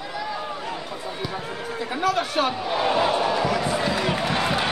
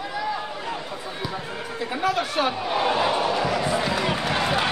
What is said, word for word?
Take another shot.